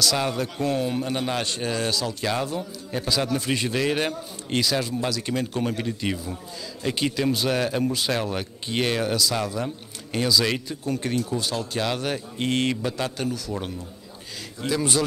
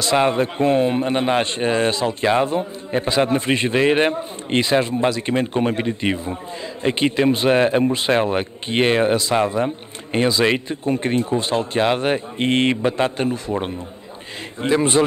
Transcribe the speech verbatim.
Assada com ananás uh, salteado, é passado na frigideira e serve basicamente como aperitivo. Aqui temos a, a morcela, que é assada em azeite, com um bocadinho de couve salteada e batata no forno. E temos ali